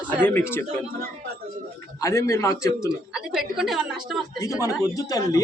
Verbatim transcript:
అదే మీకు చెప్పాను, అదే మీరు నాకు చెప్తున్నారు. ఇది మనకు వద్దు తల్లి.